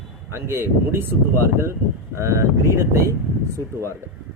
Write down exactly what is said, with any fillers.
அங்கே முடி சூட்டுவார்கள், கிரீடத்தை சூட்டுவார்கள்.